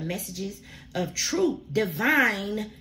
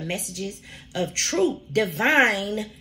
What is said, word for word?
messages of truth, divine